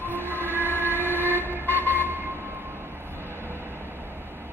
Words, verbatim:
(no speech)